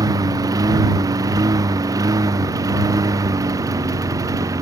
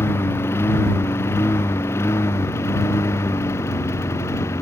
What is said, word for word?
(no speech)